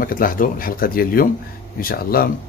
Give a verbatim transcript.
كما كتلاحظوا الحلقه ديال اليوم ان شاء الله